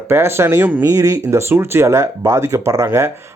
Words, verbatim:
பேஷனையும் மீறி இந்த சூழ்ச்சியால் பாதிக்கப்படுறாங்க.